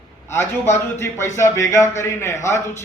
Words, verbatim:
આજુબાજુથી પૈસા ભેગા કરીને હાથ